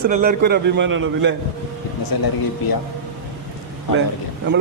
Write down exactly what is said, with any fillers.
എല്ലാവർക്കും ഒരു അഭിമാനമാണത് അല്ലേ? ഫിറ്റ്നസ് എല്ലാവർക്കും നമ്മൾ